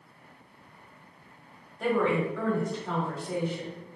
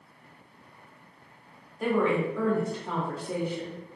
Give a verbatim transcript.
They were in earnest conversation.